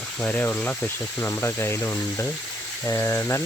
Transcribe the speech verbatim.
വരെയുള്ള ഫിഷസ് നമ്മുടെ കയ്യിലുണ്ട്. നല്ല